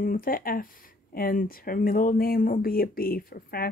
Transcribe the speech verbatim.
with the F, and her middle name will be a B for Frances.